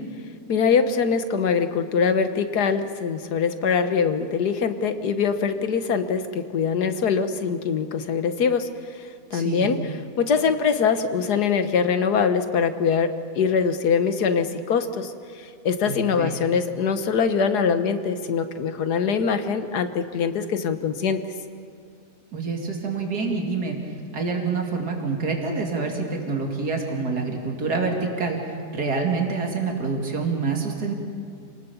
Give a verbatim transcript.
Mira, hay opciones como agricultura vertical, sensores para riego inteligente y biofertilizantes que cuidan el suelo sin químicos agresivos. Sí. También, muchas empresas usan energías renovables para cuidar y reducir emisiones y costos. Estas Ok. innovaciones no solo ayudan al ambiente, sino que mejoran la imagen ante clientes que son conscientes. Oye, esto está muy bien y dime, ¿hay alguna forma concreta de saber si tecnologías como la agricultura vertical realmente hacen la producción más sostenible?